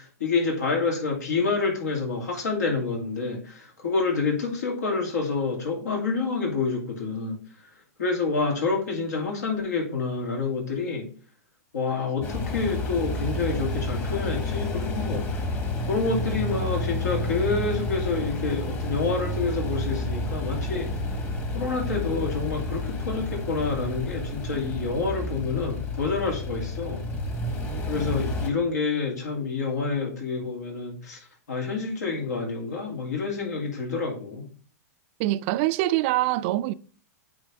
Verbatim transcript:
이게 이제 바이러스가 비말을 통해서 막 확산되는 건데 그거를 되게 특수 효과를 써서 정말 훌륭하게 보여줬거든. 그래서 와 저렇게 진짜 확산되겠구나라는 것들이 와 어떻게 또 굉장히 저렇게 잘 표현했지? 그리고 그런 것들이 막 진짜 계속해서 이렇게 어떤 영화를 통해서 볼 수 있으니까 마치 코로나 때도 정말 그렇게 터졌겠구나라는 게 진짜 이 영화를 보면은 거절할 수가 있어. 그래서 이런 게 참 이 영화에 어떻게 보면은 '아 현실적인 거 아닌가?' 막 이런 생각이 들더라고. 그니까 현실이랑 너무